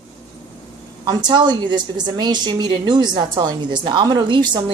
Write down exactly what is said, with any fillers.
I'm telling you this because the mainstream media news is not telling you this. Now, I'm going to leave some